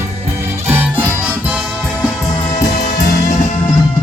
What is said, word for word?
(no speech)